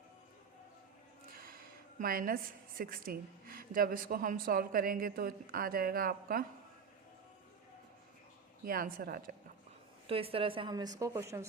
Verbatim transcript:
Minus sixteen. जब इसको हम सॉल्व करेंगे तो आ जाएगा आपका ये आंसर आ जाएगा। तो इस तरह से हम इसको क्वेश्चन